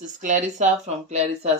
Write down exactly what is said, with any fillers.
This is Clarissa from Clarissa's